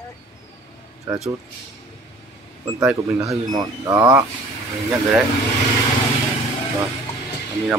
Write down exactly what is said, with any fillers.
Chờ chút. Vân tay của mình nó hơi bị mòn. Đó. Mình nhận rồi đấy. Rồi. Mình làm